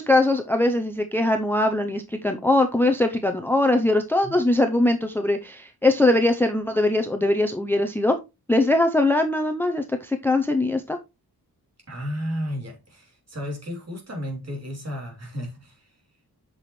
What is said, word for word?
casos, a veces si se quejan o hablan y explican, oh, como yo estoy explicando en horas y horas, todos mis argumentos sobre esto debería ser, no deberías, o deberías, hubiera sido, les dejas hablar nada más hasta que se cansen y ya está. Ah, ya. Sabes que justamente esa,